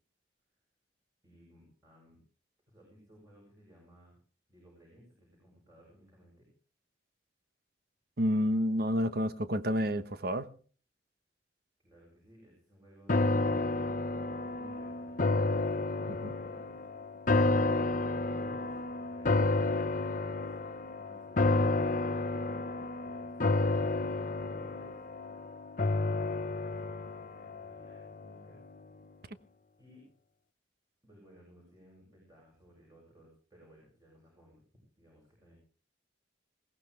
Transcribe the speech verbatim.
Y um, pues, ¿has visto un juego que se llama League of Legends? Es de computador únicamente. Mm, no, no lo conozco. Cuéntame, por favor. Claro que sí, es un juego de... Ujú. Y pues bueno, algunos tienen ventajas sobre otros, pero bueno, ya más a fondo. Digamos que también